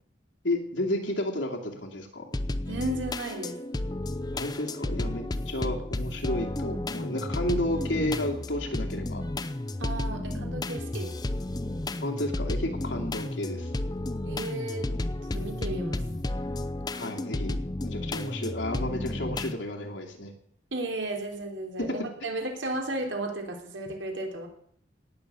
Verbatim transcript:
え、全然聞いたことなかったって感じですか？全然ないです。本当ですか？いや、めっちゃ面白いと思う。なんか感動系が鬱陶しくなければ。ああ、え、感動系好きです。本当ですか？え、結構感動系です。えー、ちょっと見てみます。はい、ぜひ、めちゃくちゃ面白い。あ、あんまめちゃくちゃ面白いとか言わない方がいいですね。いえいえ、全然全然。え、待って、めちゃくちゃ面白いと思ってるから勧めてくれてると。